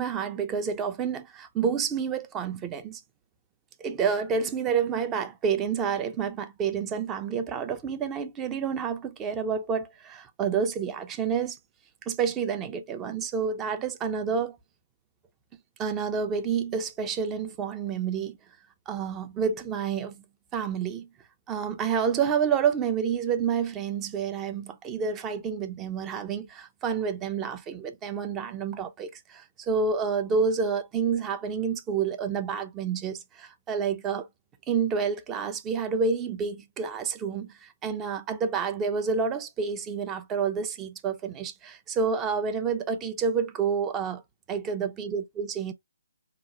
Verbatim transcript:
my heart because it often boosts me with confidence. It uh, tells me that if my pa- parents are if my pa- parents and family are proud of me, then I really don't have to care about what others reaction is, especially the negative ones. So that is another another very uh, special and fond memory uh, with my f- family. Um, I also have a lot of memories with my friends where I'm f- either fighting with them or having fun with them, laughing with them on random topics. So uh, those uh, things happening in school on the back benches, uh, like uh, in twelfth class, we had a very big classroom, and uh, at the back there was a lot of space even after all the seats were finished. So uh, whenever a teacher would go, uh, like uh, the periods will change.